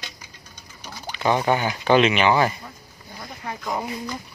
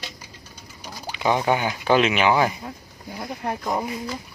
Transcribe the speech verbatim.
Có có hả? Có lươn nhỏ rồi. Nhỏ có hai con luôn đó.